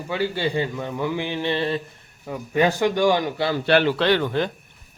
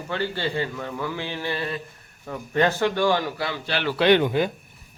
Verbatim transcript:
પડી ગઈ છે. મારી મમ્મીને ભેંસો દવાનું કામ ચાલુ કર્યું છે.